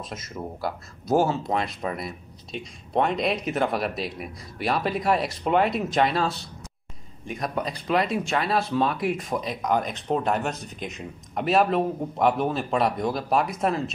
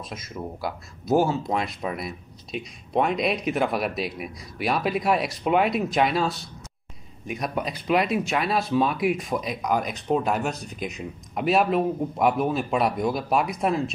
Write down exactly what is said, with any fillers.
Process शुरू होगा, वो हम पॉइंट्स पढ़ रहे हैं। ठीक, पॉइंट एट की तरफ अगर देख लें तो यहाँ पे लिखा है एक्सप्लॉइटिंग चाइनास लिखा exploiting China's market for are export diversification. अभी आप लोगों को आप लोगों ने पढ़ा भी होगा पाकिस्तान एंड